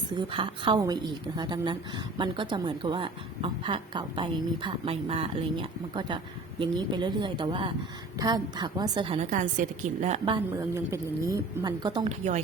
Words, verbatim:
ซื้อพระเข้าไปอีกนะคะดังนั้นมันก็จะเหมือนกับว่าเอาพระเก่าไปมีพระใหม่มาอะไรเงี้ยมันก็จะอย่างนี้ไปเรื่อยๆแต่ว่าถ้าหากว่าสถานการณ์เศรษฐกิจและบ้านเมืองยังเป็นอย่างนี้มันก็ต้องทยอย